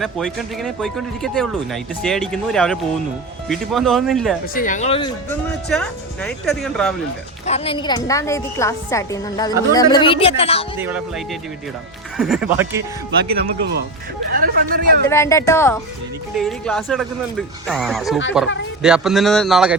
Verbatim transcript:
പോയിക്കൊണ്ടിരിക്കണേ പോയിക്കൊണ്ടിരിക്കത്തേ ഉള്ളൂ. Night stay അടിക്കുന്നു, രാവിലെ പോകുന്നു, വീട്ടിൽ പോകാൻ തോന്നുന്നില്ല. പക്ഷെ ഞങ്ങളൊരു ഇതെന്ന് വെച്ചാൽ നൈറ്റ് അധികം ട്രാവൽ ഇല്ല. കാരണം എനിക്ക് രണ്ടാം തീയതി ക്ലാസ് സ്റ്റാർട്ട് ചെയ്യുന്നുണ്ട്. ഇവിടെ ഫ്ലൈറ്റ് ആയിട്ട് വീട്ടിൽ ഇടാം. ബാക്കി ബാക്കി നമുക്ക് പോവാം. വേണ്ടട്ടോ, എനിക്ക് ഡെയിലി ക്ലാസ് കിടക്കുന്നുണ്ട്. സൂപ്പർ. അപ്പം തന്നെ നാളെ